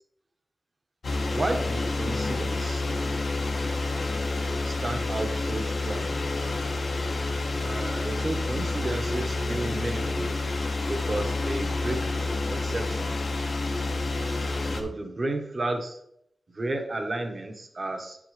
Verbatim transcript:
What incidents stand out so strong? Uh, so coincidences feel meaningful because they break conception. You know, the brain flags rare alignments as